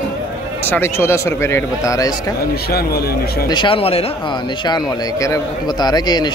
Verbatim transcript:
साढ़े चौदह सौ रुपये रेट बता रहा है इसका। निशान वाले निशान निशान वाले ना, हाँ निशान वाले कह रहे बता रहे कि